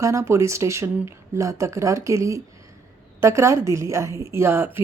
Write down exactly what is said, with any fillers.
तोफखाना police स्टेशनला तक्रार केली तक्रार दिली आहे. या